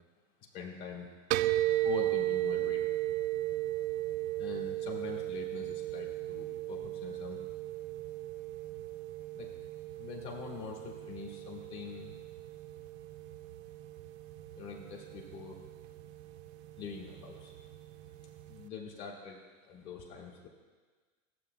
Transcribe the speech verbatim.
spend time overthinking while waiting. And sometimes lateness is tied to perfectionism. Like when someone wants to finish something, you know, like just before leaving the house, they'll start like at those times. Like